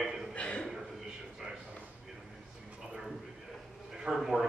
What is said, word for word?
as a pain in their positions. I've some, you know, some other, I've heard more